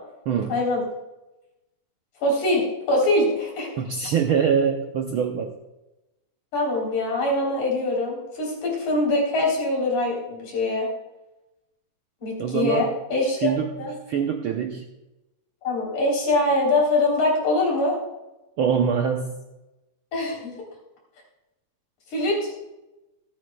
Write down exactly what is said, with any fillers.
Hmm. Hayvan. Fosil. Fosil. Fosil. Fosil olmaz. Tamam ya, hayvanı eliyorum. Fıstık, fındık, her şey olur hay şeye, O bitkiye. zaman Eşya. finduk, finduk dedik. Tamam. Eşyaya da fırıldak olur mu? Olmaz. Flüt.